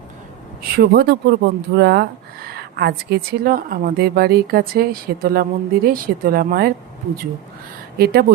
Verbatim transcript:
শুভ দুপুর বন্ধুরা। আজকে ছিল আমাদের বাড়ির কাছে শীতলা মন্দিরে শীতলা মায়ের পুজো। এটা